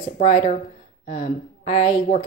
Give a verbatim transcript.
it brighter. Um, I work